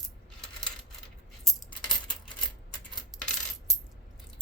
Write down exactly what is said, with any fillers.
(no speech)